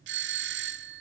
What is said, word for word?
(no speech)